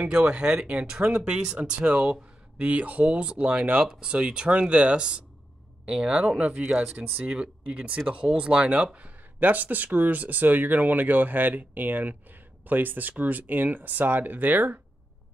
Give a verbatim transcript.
Go ahead and turn the base until the holes line up. So you turn this, and I don't know if you guys can see, but you can see the holes line up. That's the screws, so you're going to want to go ahead and place the screws inside there.